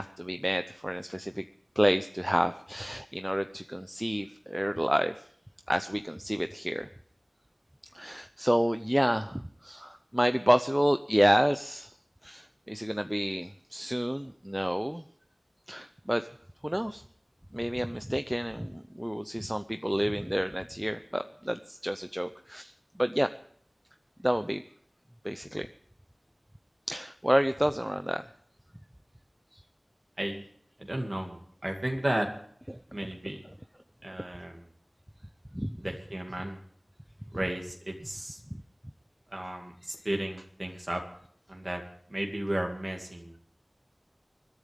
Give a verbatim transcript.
to be made for a specific place to have in order to conceive Earth life as we conceive it here. So yeah, might be possible. Yes. Is it gonna be soon? No. But who knows? Maybe I'm mistaken, and we will see some people living there next year. But that's just a joke. But yeah, that would be basically. What are your thoughts around that? I I don't know. I think that maybe um, the human race it's um, speeding things up, and that maybe we are missing